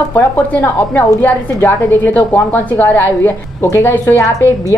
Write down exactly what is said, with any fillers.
फटाफट से ना अपने ओडीआर से जाके देख लेते हो कौन कौन सी कार आई हुई है। ओके गाइस, सो यहाँ पे एक